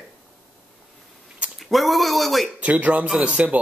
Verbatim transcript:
Wait, wait, wait, wait, wait. Two drums oh. and a cymbal.